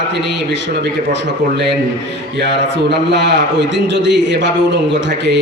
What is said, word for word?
তিনি বিশ্বনবীকে প্রশ্ন করলেন, ইয়া রাসূলুল্লাহ, ওই দিন যদি এভাবে উলঙ্গ থাকে